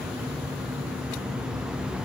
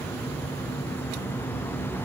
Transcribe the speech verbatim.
(no speech)